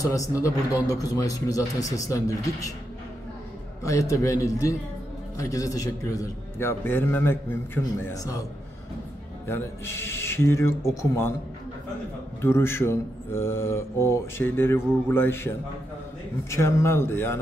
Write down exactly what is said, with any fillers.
Sonrasında da burada on dokuz Mayıs günü zaten seslendirdik. Gayet de beğenildi. Herkese teşekkür ederim. Ya beğenmemek mümkün mü ya? Sağ ol. Yani şiiri okuman, duruşun, o şeyleri vurgulayışın mükemmeldi. Yani